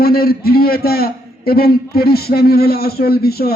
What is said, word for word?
মনের দৃঢ়তা এবং পরিশ্রমই হলো আসল বিষয়।